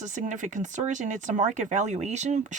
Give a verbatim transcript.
a significant source and it's a market valuation